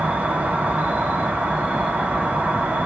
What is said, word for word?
(no speech)